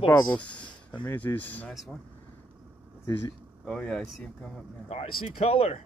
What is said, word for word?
bubbles. Bubbles. That means he's... Nice one. He's, oh yeah, I see him come up now. I see color.